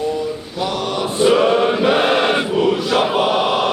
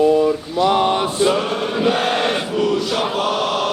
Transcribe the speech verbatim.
Ormasın bu şafak.